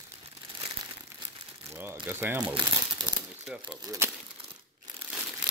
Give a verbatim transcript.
Well, I guess I am over fucking this stuff up, really.